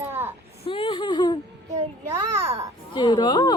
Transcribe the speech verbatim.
Giraffe. Giraffe.